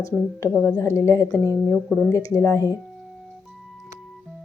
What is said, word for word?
पाच मिनिटं बघा झालेले आहेत आणि मी उकडून घेतलेलं आहे.